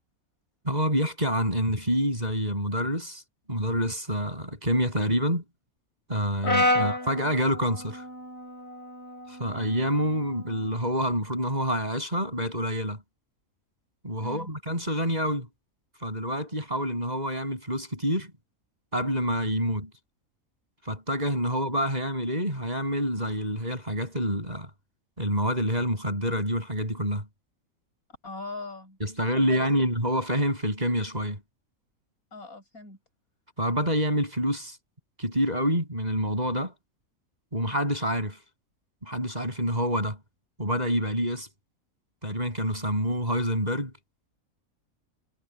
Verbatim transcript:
هو بيحكي عن ان في زي مدرس مدرس آه، كيمياء تقريبا. آه، آه، فجأة جاله كانسر. فأيامه اللي هو المفروض ان هو هيعيشها بقت قليلة، وهو مم. ما كانش غني قوي. فدلوقتي حاول ان هو يعمل فلوس كتير قبل ما يموت. فاتجه ان هو بقى هيعمل ايه، هيعمل زي اللي هي الحاجات ال- المواد اللي هي المخدرة دي والحاجات دي كلها. اه، يستغل ده يعني ان لذيذ. هو فاهم في الكيمياء شوية. اه اه، فهمت. فبدأ يعمل فلوس كتير قوي من الموضوع ده، ومحدش عارف محدش عارف ان هو ده. وبدأ يبقى ليه اسم، تقريبا كانوا سموه هايزنبرج.